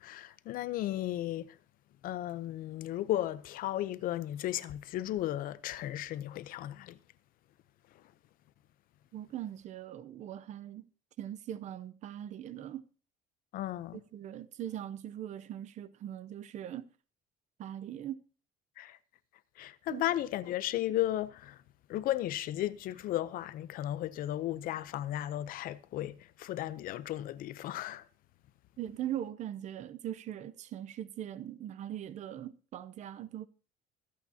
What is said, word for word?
那你，嗯，如果挑一个你最想居住的城市，你会挑哪里？我感觉我还挺喜欢巴黎的，就嗯，是最想居住的城市可能就是巴黎。那巴黎感觉是一个，如果你实际居住的话，你可能会觉得物价、房价都太贵，负担比较重的地方。对，但是我感觉就是全世界哪里的房价都